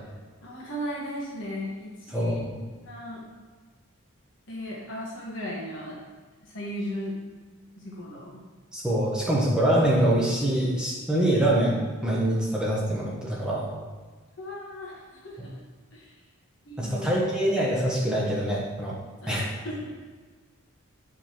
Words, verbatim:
そう。しかもそこラーメンが美味しいしのに、ラーメン毎日食べさせてもらってたから、まあちょっと体型には優しくないけどね。この